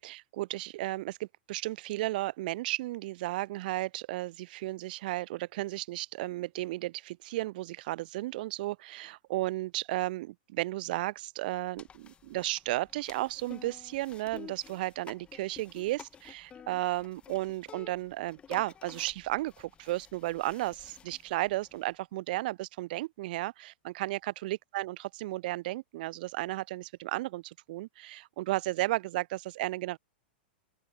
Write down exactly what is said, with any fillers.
Gut, ich ähm, es gibt bestimmt viele Leu Menschen, die sagen halt, äh, sie fühlen sich halt oder können sich nicht, ähm, mit dem identifizieren, wo sie gerade sind und so. Und, ähm, wenn du sagst, äh, das stört dich auch so ein bisschen, ne, dass du halt dann in die Kirche gehst, ähm, und und dann, ähm, ja, also schief angeguckt wirst, nur weil du anders dich kleidest und einfach moderner bist vom Denken her. Man kann ja Katholik sein und trotzdem modern denken. Also, das eine hat ja nichts mit dem anderen zu tun. Und du hast ja selber gesagt, dass das eher 'ne